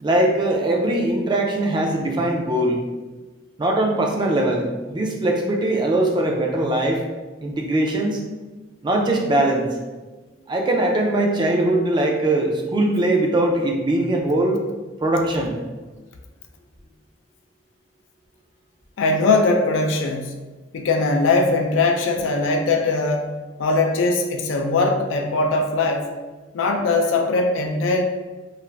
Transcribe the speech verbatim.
Like uh, every interaction has a defined goal, not on personal level. This flexibility allows for a better life, integrations, not just balance. I can attend my childhood like uh, school play without it being a whole production. I know that productions, we can have life interactions. I like that uh, knowledge is it's a work, a part of life, not the separate entire